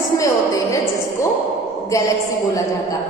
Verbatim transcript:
इसमें होते हैं जिसको गैलेक्सी बोला जाता है।